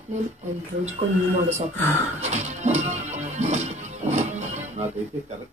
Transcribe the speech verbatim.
నేను ఎంట్రోంచుకొని నీ మోడ సాప్ నాకైతే కరెక్ట్